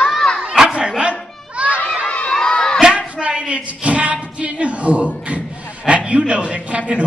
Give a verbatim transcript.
I'm sorry, what? That's right, it's Captain Hook. And you know that Captain Hook